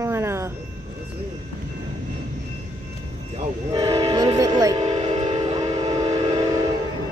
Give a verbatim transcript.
On a little bit late.